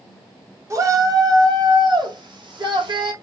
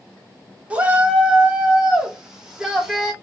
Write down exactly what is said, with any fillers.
Woo! Stop it!